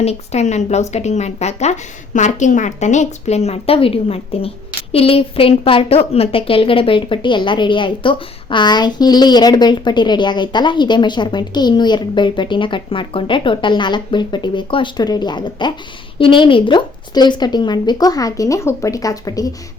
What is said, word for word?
Next time ನಾನು blouse cutting ಮಾಡುವಾಗ marking ಮಾಡ್ತಾನೆ ಎಕ್ಸ್ಪ್ಲೇನ್ ಮಾಡ್ತಾ ವಿಡಿಯೋ ಮಾಡ್ತೀನಿ. ಇಲ್ಲಿ ಫ್ರಂಟ್ ಪಾರ್ಟು ಮತ್ತು ಕೆಳಗಡೆ ಬೆಲ್ಟ್ ಪಟ್ಟಿ ಎಲ್ಲ ರೆಡಿ ಆಯಿತು. ಇಲ್ಲಿ ಎರಡು ಬೆಲ್ಟ್ ಪಟ್ಟಿ ರೆಡಿ ಆಗೈತಲ್ಲ, ಇದೇ ಮೆಷರ್ಮೆಂಟ್ಗೆ ಇನ್ನೂ ಎರಡು ಬೆಲ್ಟ್ ಪಟ್ಟಿನ ಕಟ್ ಮಾಡಿಕೊಂಡ್ರೆ ಟೋಟಲ್ ನಾಲ್ಕು ಬೆಲ್ಟ್ ಪಟ್ಟಿ ಬೇಕು, ಅಷ್ಟು ರೆಡಿ ಆಗುತ್ತೆ. ಇನ್ನೇನಿದ್ರು ಸ್ಲೀವ್ಸ್ ಕಟಿಂಗ್ ಮಾಡಬೇಕು, ಹಾಗೆಯೇ ಹುಕ್ ಪಟ್ಟಿ ಕಾಚ್ ಪಟ್ಟಿ